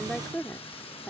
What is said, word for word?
And I couldn't.